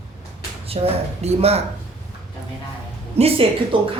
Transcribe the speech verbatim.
ใช่ไหมดีมากจำไม่ได้นี่เศษคือตรงข้าม